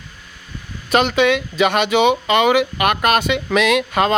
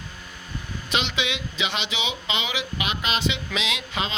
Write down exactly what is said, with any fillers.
चलते जहाज़ों और आकाश में हवा